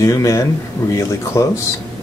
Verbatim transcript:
Zoom in really close.